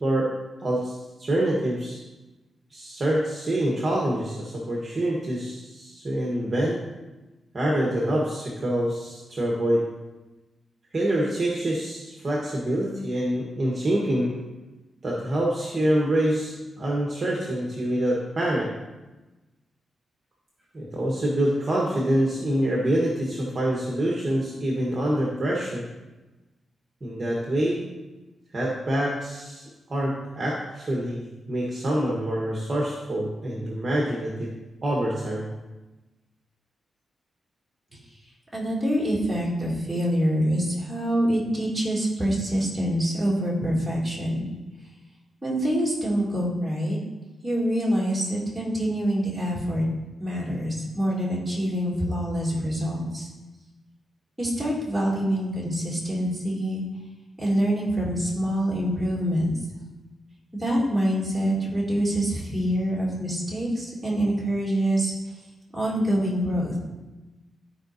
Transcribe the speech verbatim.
explore alternatives, start seeing challenges as opportunities to invent rather than obstacles to avoid. Failure teaches flexibility and in thinking that helps you embrace uncertainty without panic. It also builds confidence in your ability to find solutions even under pressure. In that way, setbacks aren't actually make someone more resourceful and imaginative over time. Another effect of failure is how it teaches persistence over perfection. When things don't go right, you realize that continuing the effort matters more than achieving flawless results. You start valuing consistency and learning from small improvements. That mindset reduces fear of mistakes and encourages ongoing growth.